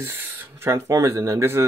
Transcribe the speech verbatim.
Transformers in them. This is